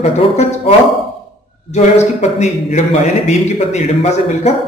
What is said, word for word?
घटोत्कच और जो है उसकी पत्नी हिडिंबा यानी भीम की पत्नी हिडिंबा से मिलकर